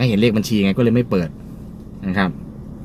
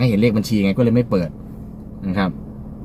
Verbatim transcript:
ให้เห็นเลขบัญชีไงก็เลยไม่เปิดนะครับ